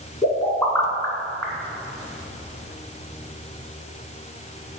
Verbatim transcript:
(no speech)